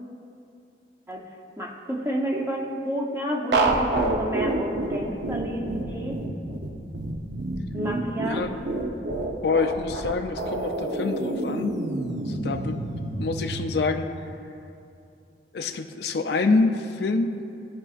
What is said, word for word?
Magst du Filme über den Bruder, wo es mehr um Gangsterleben geht? Mafia? Ja. Oh, ich muss sagen, es kommt auf den Film drauf an. Also da be- muss ich schon sagen, es gibt so einen Film,